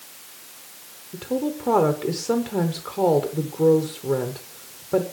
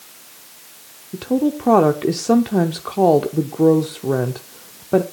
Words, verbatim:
The total product is sometimes called the gross rent, but